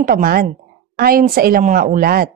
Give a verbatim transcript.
paman, ayon sa ilang mga ulat,